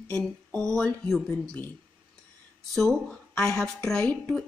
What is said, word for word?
in all human beings. So I have tried to